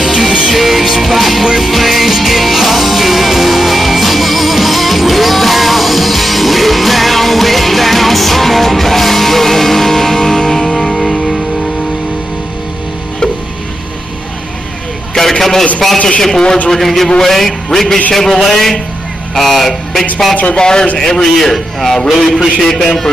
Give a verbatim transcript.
to the safe spot where flames get hotter. Way down, way down, way down some old back road. Got a couple of sponsorship awards we're going to give away. Rigby Chevrolet, uh, big sponsor of ours every year. Uh, really appreciate them for